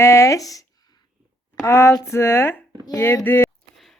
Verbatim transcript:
beş, altı, yedi.